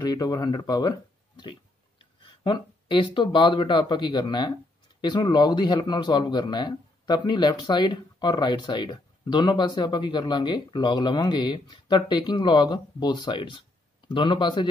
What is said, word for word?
eight over one hundred power three। हुण इस तो बाद बेटा आपां की करना है, इसनूं लॉग की हैल्प नाल सॉल्व करना है। तो अपनी लैफ्ट साइड और राइट साइड दोनों पासे आपां की कर लांगे लॉग लवांगे। तो टेकिंग लॉग बोथ साइड्स दोनों पासे